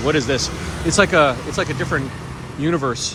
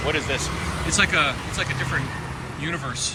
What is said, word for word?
What is this? It's like a, it's like a different universe.